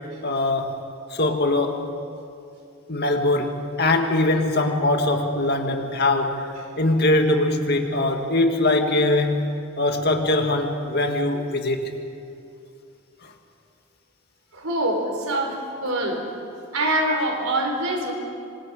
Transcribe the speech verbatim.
uh, Sao Paulo, Melbourne, and even some parts of London have incredible street art. It's like a, a structure hunt when you visit. Oh, South Pole. I have always